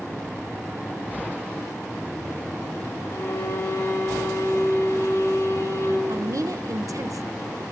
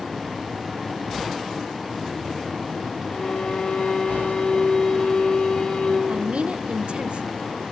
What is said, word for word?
A minute in Texas.